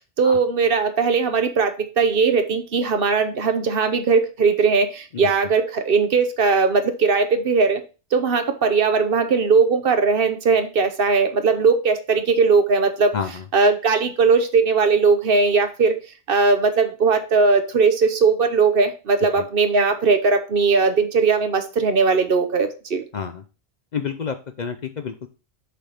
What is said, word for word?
हाँ। तो मेरा पहले हमारी प्राथमिकता ये रहती कि हमारा हम जहाँ भी घर खरीद रहे हैं या जी। अगर ख इन केस का मतलब किराए पे भी रह रहे हैं, तो वहाँ का पर्यावरण, वहाँ के लोगों का रहन-सहन कैसा है? मतलब लोग किस तरीके के लोग हैं? मतलब हाँ, हाँ। अ, गाली-गलौच देने वाले लोग हैं या फिर अ, मतलब बहुत थोड़े-से सोबर लोग हैं, मतलब जी। अपने में आप रहकर अपनी अ, दिनचर्या में मस्त रहने वाले लोग हैं? जी। हाँ, हाँ। नहीं, बिल्कुल आपका कहना ठीक है, बिल्कुल।